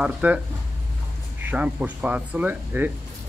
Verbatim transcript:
parte shampoo spazzole e